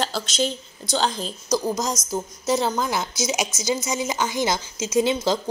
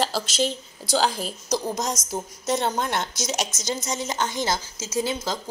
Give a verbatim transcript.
अक्षय जो आहे तो उभा असतो तर रमाना जिथे ॲक्सिडेंट झालेला आहे ना तिथे नेमकं